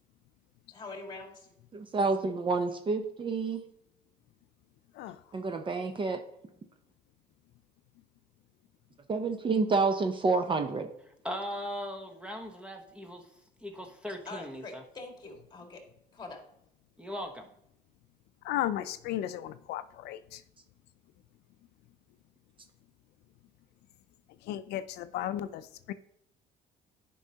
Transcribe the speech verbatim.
How many rounds? Two thousand one fifty. Oh. I'm gonna bank it. Seventeen thousand four hundred. Uh, rounds left equals equals thirteen, uh, Lisa. Great. Thank you. I'll get caught up. You're welcome. Oh, my screen doesn't want to cooperate. I can't get to the bottom of the screen.